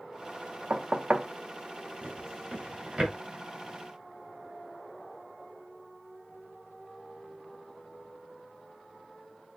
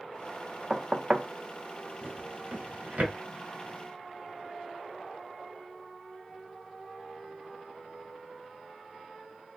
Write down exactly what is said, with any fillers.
(no speech)